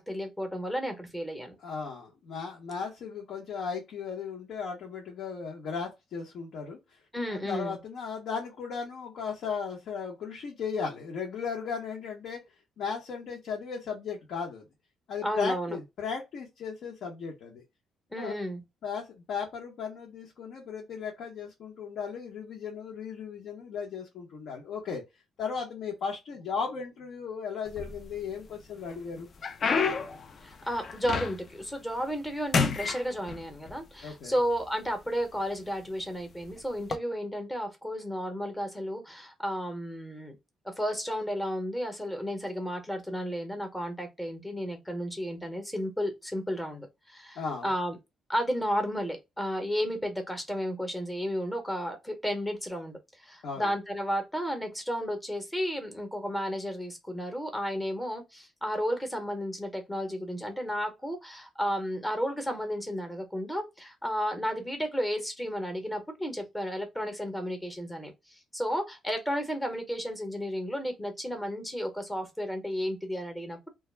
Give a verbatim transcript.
తెలియకపోవటం వల్ల నేనక్కడ ఫెయిలయ్యాను. ఆ! మ్యా మ్యాథ్స్‌కి కొంచెం ఐక్యూ అది ఉంటే ఆటోమేటిక్‌గా గ్రాస్ప్ చేసుకుంటారు. హ్మ్. హ్మ్. తర్వాతన దానికి కూడాను కాస్త స కృషి చేయాలి. రెగ్యులర్‌గానేంటంటే మ్యాథ్స్ అంటే చదివే సబ్జెక్ట్ కాదు అది. అది అవునవును. ప్రాక్టీస్ ప్రాక్టీస్ చేసే సబ్జెక్ట్ అది. హ్మ్. ఆహ్, హ్మ్. పాస్ పేపరు, పెన్ను తీసుకొని ప్రతి లెక్క చేసుకుంటూ ఉండాలి. రివిజను, రీ రివిజను ఇలా చేసుకుంటూ ఉండాలి. ఓకే. తర్వాత మీ ఫస్ట్ జాబ్ ఇంటర్వ్యూ ఎలా జరిగింది? ఏం క్వెషన్‌లు అడిగారు? ఆ! Job interview. So, job interview అంటే ఫ్రెషర్‌గా జాయిన్ అయ్యాను గదా! ఓకే. సో, అంటే అప్పుడే కాలేజ్ గ్రాడ్యుయేషన్ అయిపోయింది. సో, ఇంటర్వ్యూ ఏంటంటే ఆఫ్‌కోర్స్ నార్మల్‌గా అసలు ఆహ్, హ్మ్, ఫస్ట్ రౌండ్ ఎలా ఉంది? అసలు నేను సరిగ్గా మాట్లాడుతున్నానా లేదా? నా కాంటాక్ట్ ఏంటి? నేను ఎక్కడి నుంచి ఏంటనేది సింపుల్, సింపుల్ రౌండ్. ఆ! ఆహ్, అది నార్మలే. ఆహ్, ఏమి పెద్ద కష్టమేమి క్వెషన్స్ ఏమి ఉండవు. ఒక ఫి పది మినిట్స్ రౌండ్. అవును. దాని తర్వాత నెక్స్ట్ రౌండొచ్చేసి ఇంకొక మేనేజర్ తీసుకున్నారు. ఆయనేమో ఆ రోల్‌కి సంబంధించిన టెక్నాలజీ గురించి అంటే నాకు ఆహ్, హ్మ్, ఆ రోల్‌కి సంబంధించింది అడగకుండా ఆహ్, నాది బీటెక్‌లో ఏ స్ట్రీమ్ అని అడిగినప్పుడు నేను చెప్పాను ఎలక్ట్రానిక్స్ అండ్ కమ్యూనికేషన్స్ అని. సో, ఎలక్ట్రానిక్స్ అండ్ కమ్యూనికేషన్స్ ఇంజినీరింగ్‌లో నీకు నచ్చిన మంచి ఒక సాఫ్ట్‌వేర్ అంటే ఏంటిది అని అడిగినప్పుడు